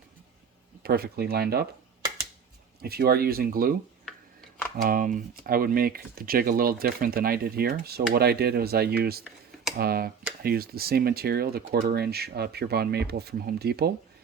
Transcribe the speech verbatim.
perfectly lined up. If you are using glue, um, I would make the jig a little different than I did here. So what I did was I used uh, I used the same material, the quarter inch uh, Pure Bond maple from Home Depot,